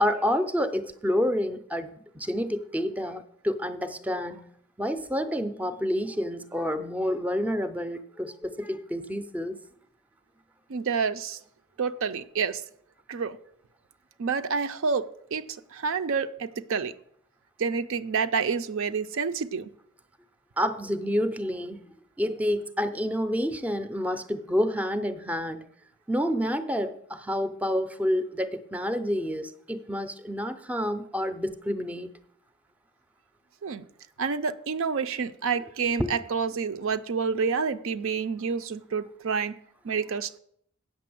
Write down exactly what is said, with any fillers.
are also exploring a genetic data to understand why certain populations are more vulnerable to specific diseases. That's totally, yes, true. But I hope it's handled ethically. Genetic data is very sensitive. Absolutely. Ethics and innovation must go hand in hand. No matter how powerful the technology is, it must not harm or discriminate. Hmm. Another innovation I came across is virtual reality being used to train medical staff.